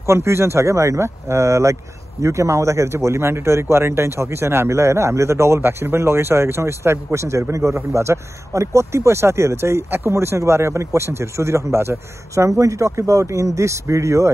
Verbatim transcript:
confusion छ क्या माइन्डमा like युकेमा आउँदाखेरि चाहिँ भोलि म्यान्डेटरी क्वारेन्टाइन छ कि छैन हामीलाई होइन हामीले त डबल भ्याक्सिन पनि लगाइसकेको छौँ यस्तो टाइपको क्वेसन्सहरू पनि गरिराख्नु भएको छ अनि कतिपय साथीहरूले चाहिँ एकोमोडेसनको बारेमा पनि क्वेसन्सहरू सोधिराख्नु भएको छ सो आइम going to talk about in this video